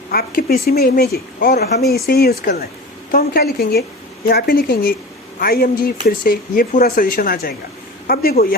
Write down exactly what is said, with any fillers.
आपके पीसी में इमेज है और हमें इसे ही यूज़ करना है, तो हम क्या लिखेंगे, यहाँ पे लिखेंगे आई एम जी, फिर से ये पूरा सजेशन आ जाएगा। अब देखो